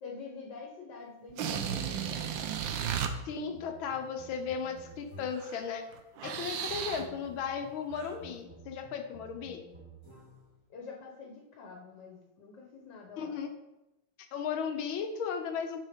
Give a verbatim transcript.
Você vive dez cidades dentro do... Sim, total, você vê uma discrepância, né? É que nem, por exemplo, no bairro Morumbi. Você já foi pro Morumbi? Eu já passei de carro, mas nunca fiz nada lá. Uhum. O Morumbi, tu anda mais um